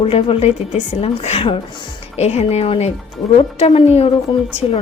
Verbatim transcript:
উল্টা পাল্টাই দিতেছিলাম, কারণ এখানে অনেক রোদটা মানে ওরকম ছিল